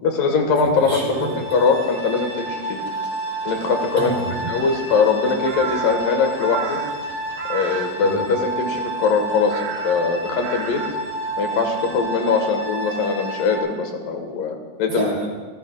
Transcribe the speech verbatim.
بس لازم طبعا طالما انت خدت القرار فانت لازم تمشي فيه. اللي انت خدت القرار انت تتجوز فربنا كده كده بيسهلها لك لوحده. آه، ب- لازم تمشي في القرار. خلاص انت دخلت البيت ما ينفعش تخرج منه عشان تقول مثلا انا مش قادر مثلا او آه، انت فعلا